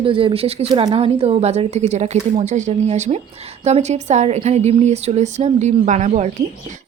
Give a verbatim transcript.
যে বিশেষ কিছু রান্না হয়নি, তো বাজার থেকে যেটা খেতে মন চায় সেটা নিয়ে আসবে। তো আমি চিপস আর এখানে ডিম নিয়ে চলে এসেছিলাম, ডিম বানাবো আর কি।